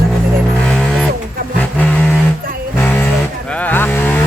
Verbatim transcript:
เราจะได้ส่งกำลังใจมาช่วยกัน